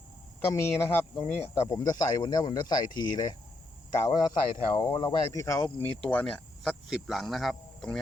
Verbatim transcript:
ก็มีนะครับตรงนี้แต่ผมจะใส่วันนี้ผมจะใส่ทีเลยกะว่าจะใส่แถวละแวกที่เขามีตัวเนี่ยสักสิบหลังนะครับตรงนี้